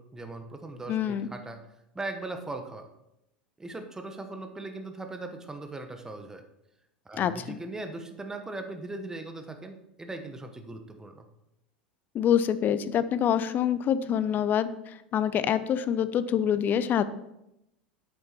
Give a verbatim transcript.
যেমন প্রথম দশ হুম। মিনিট হাঁটা বা একবেলা ফল খাওয়া। এইসব ছোট সাফল্য পেলে কিন্তু ধাপে, ধাপে ছন্দ ফেরাটা সহজ হয়। আর আচ্ছা, নিজেকে নিয়ে দুশ্চিন্তা না করে আপনি ধীরে, ধীরে এগোতে থাকেন। এটাই কিন্তু সবচেয়ে গুরুত্বপূর্ণ। বুঝতে পেরেছি। তো আপনাকে অসংখ্য ধন্যবাদ আমাকে এত সুন্দর তথ্যগুলো দিয়ে সাহায্য